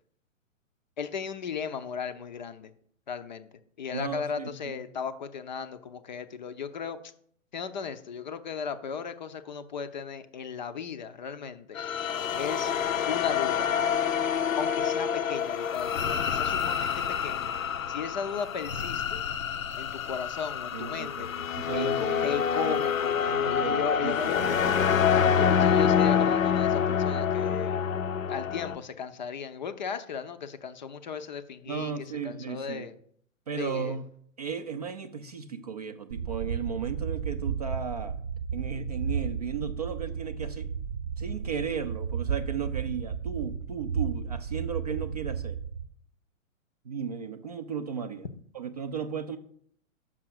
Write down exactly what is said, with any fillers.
él tenía un dilema moral muy grande, realmente. Y él a No, cada rato sí, se sí. estaba cuestionando como que esto y lo... Yo creo, siendo honesto, yo creo que de las peores cosas que uno puede tener en la vida, realmente, es una duda, aunque sea pequeña, aunque sea sumamente pequeña. Si esa duda persiste en tu corazón o en tu mente, eh, te come, por ejemplo. Yo, yo, yo, yo sería como una de esas personas que al tiempo se cansarían, igual que Ashkra, ¿no? Que se cansó muchas veces de fingir, No, que se sí, sí, cansó sí. de, de, Pero es, es más en específico, viejo, tipo en el momento en el que tú estás en él, en él, viendo todo lo que él tiene que hacer sin quererlo, porque sabes que él no quería, tú, tú, tú, haciendo lo que él no quiere hacer. Dime, dime, ¿cómo tú lo tomarías? Porque tú no te lo puedes tomar.